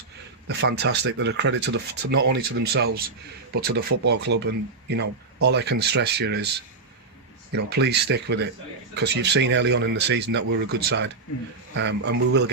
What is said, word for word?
they're fantastic. They're a credit to the to not only to themselves but to the football club. And you know, all I can stress here is, you know, please stick with it, because you've seen early on in the season that we're a good side, um, and we will get